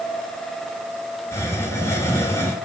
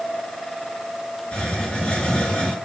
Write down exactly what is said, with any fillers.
(no speech)